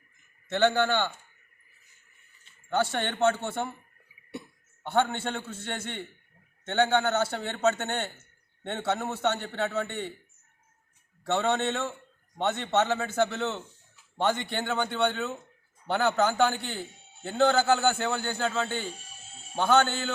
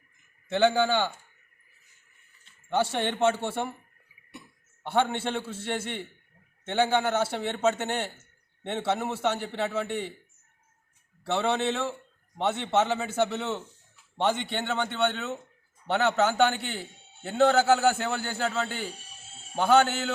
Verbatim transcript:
తెలంగాణ రాష్ట్ర ఏర్పాటు కోసం అహర్నిశలు కృషి చేసి తెలంగాణ రాష్ట్రం ఏర్పడితేనే నేను కన్ను మూస్తా అని చెప్పినటువంటి గౌరవనీయులు మాజీ పార్లమెంటు సభ్యులు మాజీ కేంద్ర మంత్రివర్యులు మన ప్రాంతానికి ఎన్నో రకాలుగా సేవలు చేసినటువంటి మహానీయులు